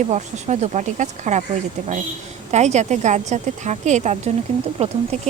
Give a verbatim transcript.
বর্ষার সময় দোপাটি গাছ খারাপ হয়ে যেতে পারে। তাই যাতে গাছ যাতে থাকে তার জন্য কিন্তু প্রথম থেকে